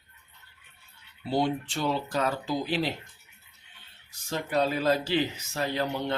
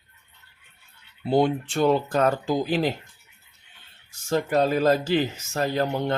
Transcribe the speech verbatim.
muncul kartu ini. Sekali lagi saya mengambil